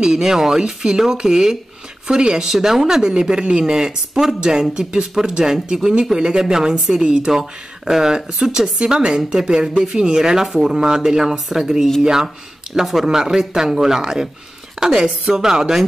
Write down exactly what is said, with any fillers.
perline ho il filo che fuoriesce da una delle perline sporgenti, più sporgenti, quindi quelle che abbiamo inserito eh, successivamente per definire la forma della nostra griglia, la forma rettangolare. Adesso vado a